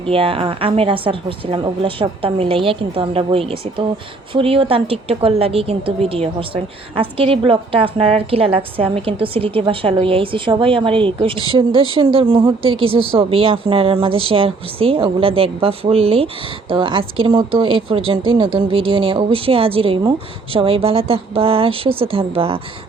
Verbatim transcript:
ইয়া আমের আচার করছিলাম, ওগুলো সবটা মিলাইয়া কিন্তু আমরা বই গেছি। তো ফুরিও তান টিকটকর লাগি কিন্তু ভিডিও করছেন। আজকের এই ব্লগটা আপনার আর কিলা লাগছে, আমি কিন্তু সিলেটি ভাষা লই আইছি। সবাই আমার রিকোয়েস্ট সুন্দর সুন্দর মুহূর্তের কিছু ছবি আপনার মাঝে শেয়ার করছি, ওগুলা দেখবা ফুললি। তো আজকের মতো এ পর্যন্তই, নতুন ভিডিও নিয়ে অবশ্যই আজই রইমু। সবাই ভালো থাকবা, সুস্থ থাকবা।